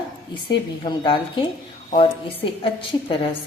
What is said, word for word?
इसे भी हम डाल के और इसे अच्छी तरह से